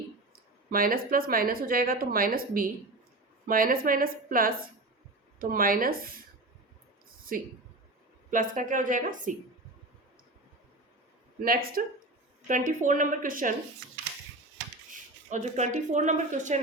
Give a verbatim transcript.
Minus plus minus हो जाएगा तो minus B, minus minus plus तो माइनस सी, प्लस का क्या हो जाएगा सी। Next twenty four number question, और जो ट्वेंटी फोर नंबर क्वेश्चन